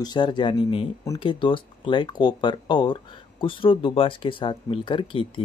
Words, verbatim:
तुषार जानी ने उनके दोस्त क्लाइड कूपर और खुसरो दुबाश के साथ मिलकर की थी।